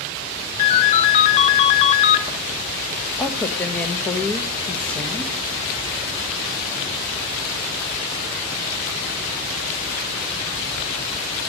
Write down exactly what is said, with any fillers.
I'll put them in for you, he said.